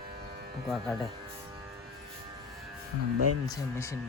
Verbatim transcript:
મૂકવા કાઢે. બેન છે મશીન